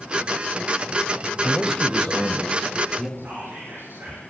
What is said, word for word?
Most of his albums